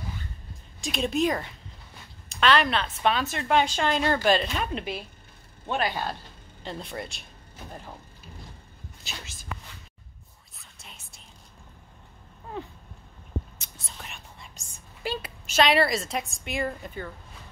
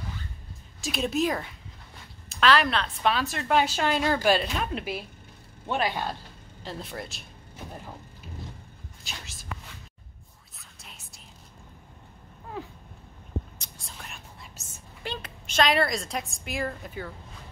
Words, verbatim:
to get a beer. I'm not sponsored by Shiner, but it happened to be what I had in the fridge at home. Cheers. Oh, it's so tasty. Mm. So good on the lips. Bink. Shiner is a Texas beer if you're